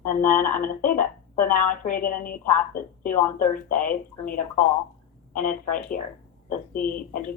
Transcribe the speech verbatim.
and then I'm going to save it. So now I created a new task that's due on Thursdays for me to call, and it's right here. The C education.